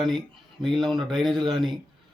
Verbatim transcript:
కానీ మిగిలిన ఉన్న డ్రైనేజీలు కానీ